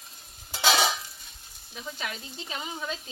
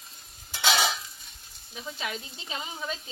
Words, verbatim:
দেখো চারিদিক দিয়ে কেমন ভাবে